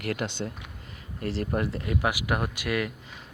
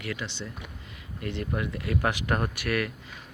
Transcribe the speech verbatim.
Gate আছে। এই যে পাশ এই পাশটা হচ্ছে